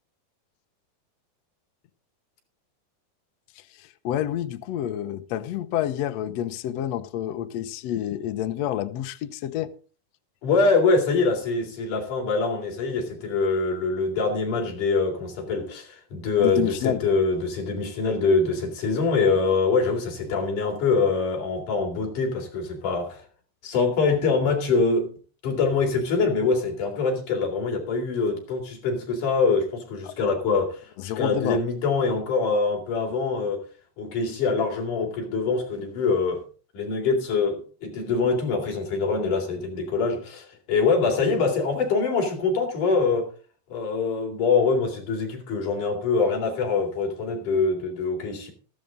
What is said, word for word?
Ouais, Louis, du coup, euh, t'as vu ou pas hier euh, Game sept entre O K C et, et Denver, la boucherie que c'était? Ouais, ouais, ça y est, là, c'est c'est la fin. Bah, là, on est, ça y est, c'était le, le- le dernier match des, euh, comment ça s'appelle, de, Des euh, de, cette, demi-finales. euh, de ces demi-finales de, de cette saison. Et euh, ouais, j'avoue, ça s'est terminé un peu, euh, en, pas en beauté, parce que c'est pas, ça n'a pas été un match euh, totalement exceptionnel, mais ouais, ça a été un peu radical, là. Vraiment, il n'y a pas eu euh, tant de suspense que ça. Euh, je pense que jusqu'à la, quoi, jusqu'à Zéro la deuxième débat. mi-temps et encore euh, un peu avant, euh, O K C a largement repris le devant, parce qu'au début, euh, les Nuggets euh, étaient devant et tout, mais après, ils ont fait une run, et là, ça a été le décollage. Et ouais, bah ça y est, bah c'est en vrai tant mieux, moi je suis content, tu vois. euh, euh, bon, en vrai, moi c'est deux équipes que j'en ai un peu rien à faire, euh, pour être honnête, de, de, de O K C.